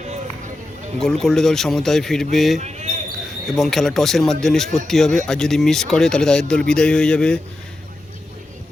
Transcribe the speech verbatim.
গোল করলে দল সমতায় ফিরবে এবং খেলা টসের মাধ্যমে নিষ্পত্তি হবে, আর যদি মিস করে তাহলে তাদের দল বিদায় হয়ে যাবে।